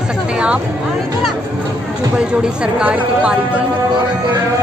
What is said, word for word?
सकते हैं आप जुगल जोड़ी सरकार की पालकी।